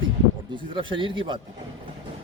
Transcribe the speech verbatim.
थी और दूसरी तरफ शरीर की बात थी।